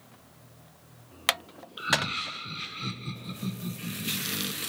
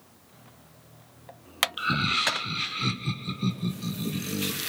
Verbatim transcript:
(no speech)